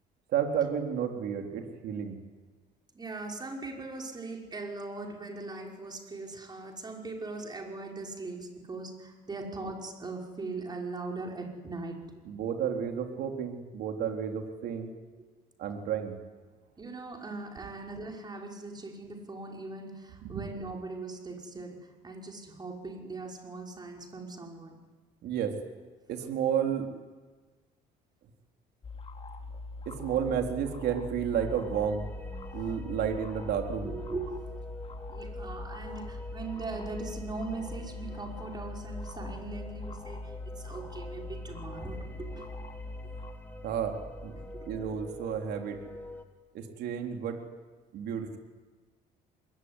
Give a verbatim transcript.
Self love is not weird, it's healing. Yeah, some people will sleep alone when the life was feels hard. Some people will avoid the sleeps because their thoughts uh, feel uh, louder at night. Both are ways of coping, both are ways of saying, I'm trying. You know, uh, another habit is just checking the phone even when nobody was texted and just hoping there are small signs from someone. Yes, small small messages can feel like a warm l- light in the dark room. Yeah, uh, and when the, there is no message, we comfort ourselves silently. We say it's okay, maybe tomorrow. Ah, is also a habit. Strange but beautiful.